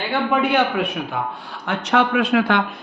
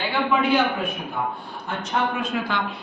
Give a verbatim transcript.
बढ़िया प्रश्न था, अच्छा प्रश्न था।